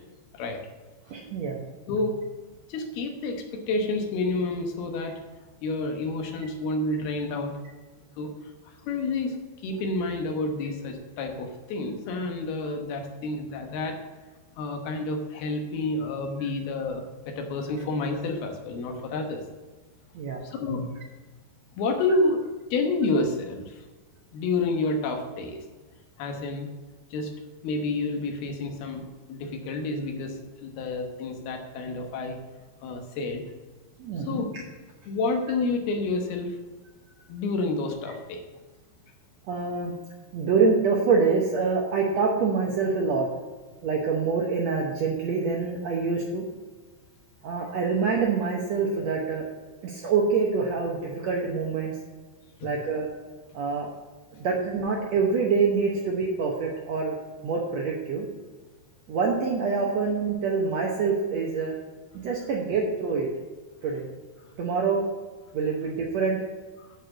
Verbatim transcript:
right? Yeah. So just keep the expectations minimum so that your emotions won't be drained out. So always keep in mind about these such type of things, and uh, that's things that that uh, kind of help me uh, be the better person for myself as well, not for others. Yeah. So what do you tell yourself during your tough days? As in, just maybe you'll be facing some difficulties because the things that kind of I uh, said. So, Mhm. what do you tell yourself during those tough days? Um, During tougher days, uh, I talk to myself a lot, like uh, more in a gently than I used to. Uh, I reminded myself that uh, it's okay to have difficult moments, like uh, uh, that not every day needs to be perfect or more productive. One thing I often tell myself is uh, just uh, get through it today. Tomorrow will it be different?